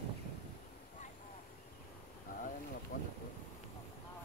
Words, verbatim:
Ờ, nó là có nước.